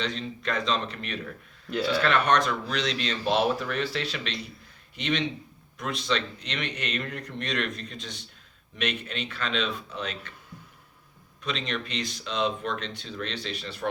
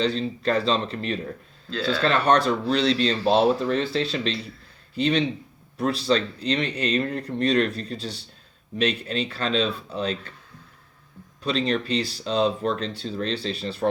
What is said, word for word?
As you guys know, I'm a commuter. Yeah. So it's kind of hard to really be involved with the radio station, but he, he even, Bruce is like, even, hey, even if you're a commuter, if you could just make any kind of, like, putting your piece of work into the radio station as far